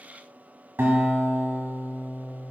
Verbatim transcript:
(no speech)